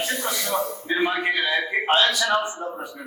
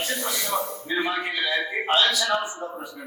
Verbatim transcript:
प्रश्न निर्माण केलेला आहे की आरक्षणावर सुद्धा प्रश्न